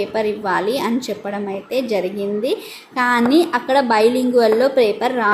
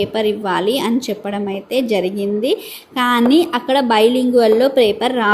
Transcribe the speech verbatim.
Paper ఇవ్వాలి అని చెప్పడం అయితే జరిగింది. కానీ అక్కడ బైలింగువల్లో పేపర్ రా